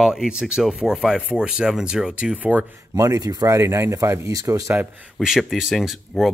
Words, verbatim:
Call eight six zero, four five four, seven zero two four, Monday through Friday, nine to five East Coast type. We ship these things worldwide.